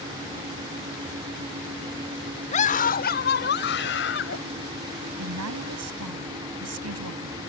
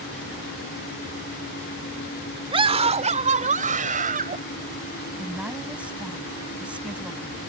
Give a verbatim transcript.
Oh, God! The Nihilist State is scheduled